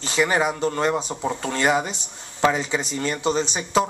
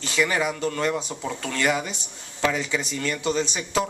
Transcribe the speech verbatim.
y generando nuevas oportunidades para el crecimiento del sector.